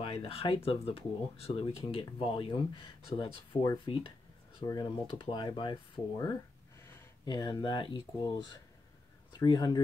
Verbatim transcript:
by the height of the pool so that we can get volume. So that's four feet. So we're going to multiply by four, and that equals three hundred